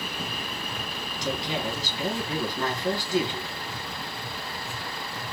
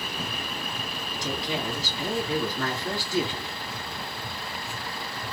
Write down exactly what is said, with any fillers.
Take care of this baby was my first duty.